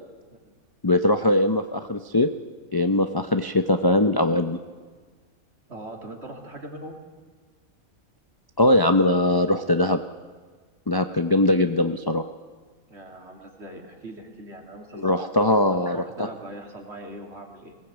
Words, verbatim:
بيطرحوا يا اما في اخر الصيف يا اما في اخر الشتاء، فاهم الاوقات دي. اه طب انت رحت حاجه منهم؟ اه يا عم انا رحت دهب. دهب كانت جامده جدا بصراحه. يا عامله ازاي؟ احكي لي احكي لي، يعني انا مثلا لو رحتها لو رحت رحتها دهب هيحصل معايا ايه وهعمل ايه؟